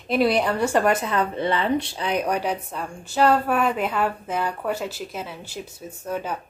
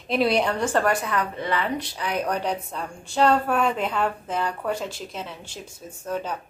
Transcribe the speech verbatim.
Anyway, I'm just about to have lunch. I ordered some Java. They have their quarter chicken and chips with soda